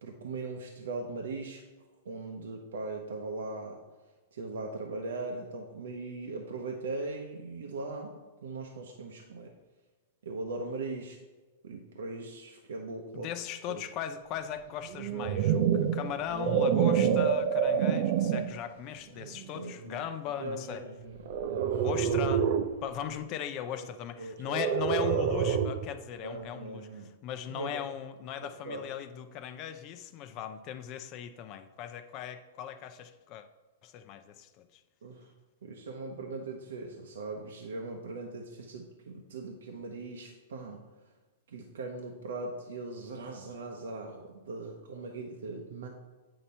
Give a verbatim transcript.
por comer num festival de marisco, onde pá, eu estava lá, estive lá a trabalhar, então comi, aproveitei e lá nós conseguimos comer. Eu adoro marisco e por isso fiquei louco. Desses todos, quais, quais é que gostas mais? O camarão, lagosta, caranguejo? Se é que já comeste desses todos? Gamba, não sei. Ostra, vamos meter aí a ostra também. Não é, não é um molusco, quer dizer, é um, é um molusco, mas não é, um, não é da família ali do caranguejo, isso, mas vá, metemos esse aí também. Quais é, qual, é, qual é que achas que gostas mais desses todos? Isso é uma pergunta difícil, sabes? É uma pergunta difícil porque tudo que é marisco, pá, aquilo cai no prato e eu zrá, zrá, zrá, com uma guita de mão.